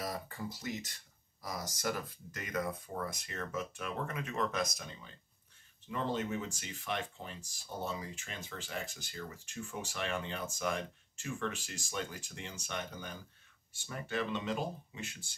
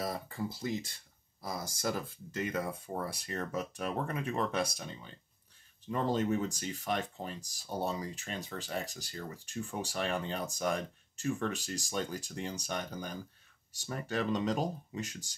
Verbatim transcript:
uh, complete uh, set of data for us here, but uh, we're going to do our best anyway. So normally we would see five points along the transverse axis here with two foci on the outside, two vertices slightly to the inside, and then smack dab in the middle we should see